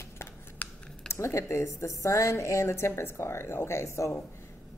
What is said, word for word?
Look at this. The Sun and the Temperance card. Okay, so